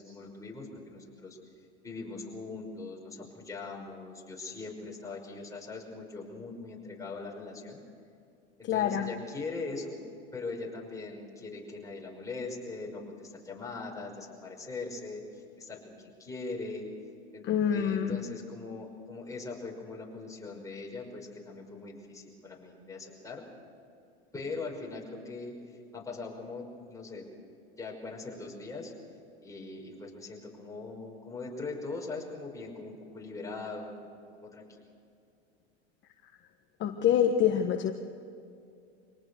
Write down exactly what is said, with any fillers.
como lo tuvimos, porque nosotros vivimos juntos, nos apoyamos, yo siempre estaba allí, o sea, sabes, como yo muy, muy entregado a la relación. Entonces Claro. ella quiere eso, pero ella también quiere que nadie la moleste, no contestar llamadas, desaparecerse, estar con quien quiere. En- eh, Mm, Entonces, como, como esa fue como la posición de ella, pues que también fue muy difícil para mí de aceptar, pero al final creo que han pasado como, no sé, ya van a ser dos días y, y pues me siento como, como dentro de todo, ¿sabes? Como bien, como un poco liberado, como, como tranquilo. ok, déjame, yo